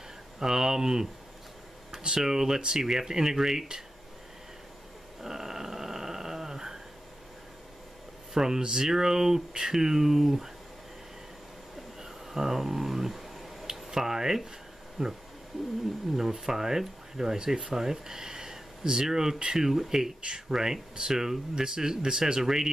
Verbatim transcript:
Um, so let's see, we have to integrate uh, from zero to um, five. No, no five. Why do I say five? Zero to H, right? So this is this has a radius